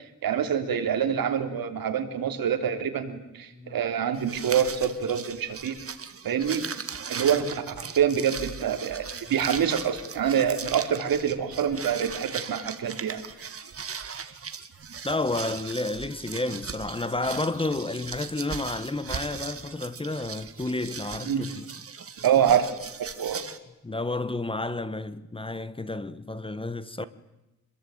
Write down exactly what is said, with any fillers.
يعني مثلا زي الاعلان اللي عمله مع بنك مصر ده تقريبا، آه عندي مشوار صرف راسي مش هفيد، فاهمني؟ اللي هو حرفيا بجد انت بيحمسك اصلا. يعني انا من اكتر الحاجات اللي مؤخرا بقيت بحب اسمعها بجد يعني. لا هو الليكس جامد الصراحه. انا بقى برضو الحاجات اللي انا معلمه معايا بقى الفتره الاخيره تو ليت، لو عارف اه عارف ده برضو معلم معايا كده الفتره اللي فاتت الصراحه.